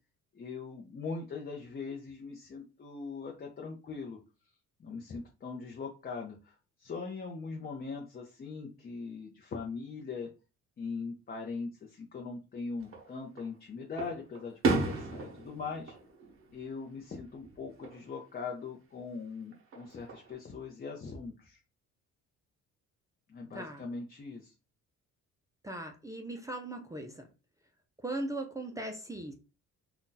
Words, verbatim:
eu muitas das vezes me sinto até tranquilo, não me sinto tão deslocado. Só em alguns momentos, assim, que de família, em parentes, assim, que eu não tenho tanta intimidade, apesar de conversar e tudo mais, eu me sinto um pouco deslocado com com certas pessoas e assuntos. É Tá, basicamente isso. tá. E me fala uma coisa, quando acontece isso?